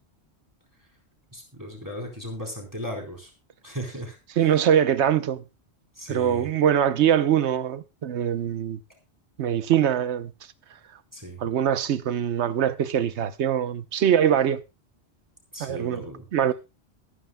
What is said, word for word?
Los, los grados aquí son bastante largos. Sí, no sabía que tanto, pero Sí, bueno, aquí algunos, eh, medicina, eh, sí, algunas sí, con alguna especialización. Sí, hay varios, hay sí, algunos no. más.